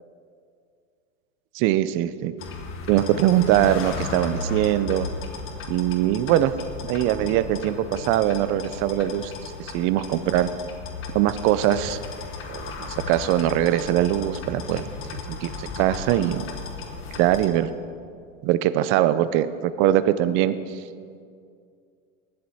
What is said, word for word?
Sí, sí, sí. Tuvimos que preguntarnos qué estaban diciendo. Y bueno, ahí a medida que el tiempo pasaba y no regresaba la luz, decidimos comprar más cosas, si acaso no regresa la luz para poder irse a casa y dar y ver, ver qué pasaba, porque recuerdo que también